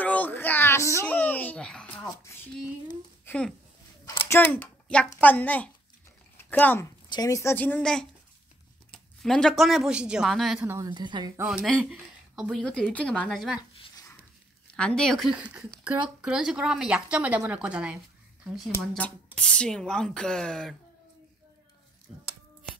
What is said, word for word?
brugashi. 흠, 전 약봤네. 그럼 재밌어지는데 먼저 꺼내보시죠. 만화에서 나오는 대사를. 어, 네. 어, 뭐 이것도 일종의 만화지만 안 돼요. 그, 그, 그, 그러, 그런 식으로 하면 약점을 내보낼 거잖아요. 당신이 먼저. 칭왕클.